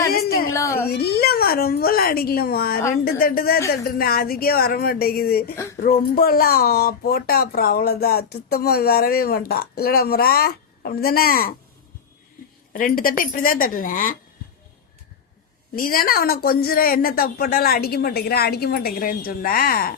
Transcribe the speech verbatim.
இல்லம்மா ரொம்ப எல்லாம் அடிக்கலம்மா, ரெண்டு தட்டு தான் தட்டுனேன், அதுக்கே வர மாட்டேங்குது. ரொம்ப எல்லாம் போட்டா அப்புறம் அவ்வளவுதான், சுத்தமா வரவே மாட்டான். இல்லடா முறை அப்படிதானே? ரெண்டு தட்டு இப்படிதான் தட்டுனேன். நீ தானே அவனை கொஞ்சம் என்ன தப்பு போட்டாலும் அடிக்க மாட்டேங்கிற அடிக்க மாட்டேங்கிறேன்னு சொன்ன.